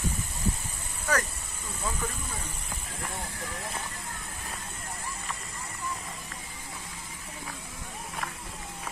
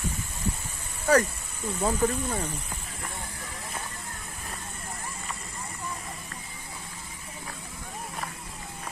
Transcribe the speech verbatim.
এই তুই বন্ধ করিবি না